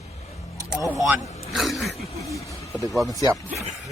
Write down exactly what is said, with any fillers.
อ่อนก็ดึกว่ามันเสียบ